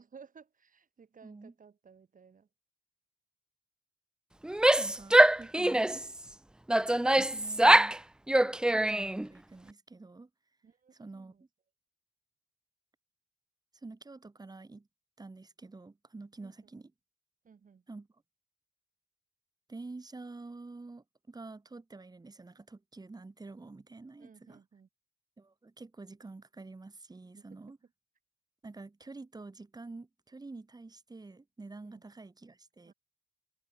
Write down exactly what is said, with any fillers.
時間かかったみたいな。Mister Penis! That's a nice sack you're carrying! ですけど、その、その京都から行ったんですけど、あの城崎に。なんか、電車が通ってはいるんですよ。なんか特急なんてろ号みたいなやつが。でも結構時間かかりますし、その、なんか距離と時間、距離に対して値段が高い気がして、